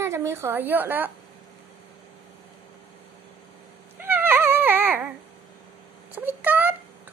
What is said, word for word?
น่าจะมีขาเยอะแล้วสวัสดีครับ